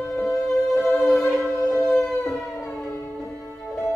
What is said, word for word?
(no speech)